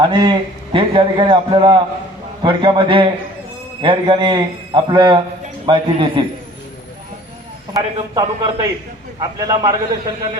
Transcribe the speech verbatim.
आणि ते त्या ठिकाणी आपल्याला थोडक्यामध्ये या ठिकाणी आपलं माहिती देतील. कार्यक्रम चालू करता येईल आपल्याला मार्गदर्शन करण्यासाठी